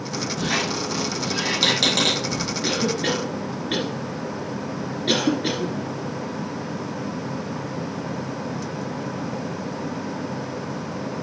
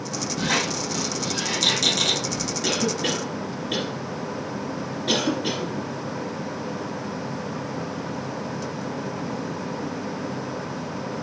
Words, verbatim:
(no speech)